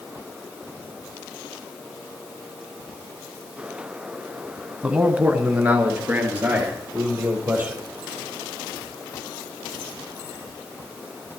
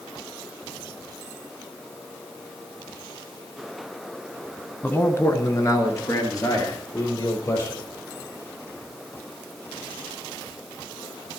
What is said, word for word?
But more important than the knowledge Graham desired, we need the old question.